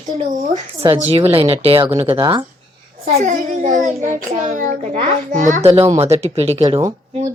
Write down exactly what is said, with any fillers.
సజీవులైనట్టే అగును కదా. ముద్దలో మొదటి పిడికెడు